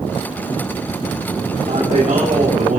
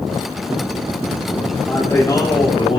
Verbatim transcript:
Al peinado